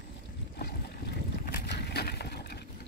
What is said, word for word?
(no speech)